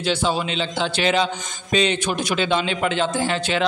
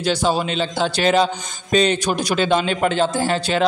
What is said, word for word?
जैसा होने लगता है, चेहरा पे छोटे छोटे दाने पड़ जाते हैं, चेहरा